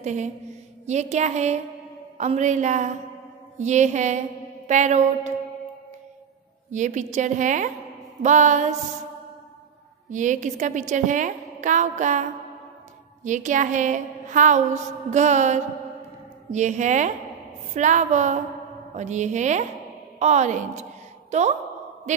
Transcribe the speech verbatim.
हैं। ये क्या है? अम्ब्रेला। ये है पैरोट। ये पिक्चर है बस। ये किसका पिक्चर है? काऊ का। ये क्या है? हाउस, घर। ये है फ्लावर और ये है ऑरेंज। तो